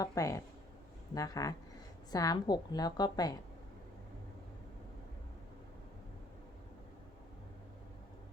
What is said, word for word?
แปดนะคะสามหกแล้วก็แปด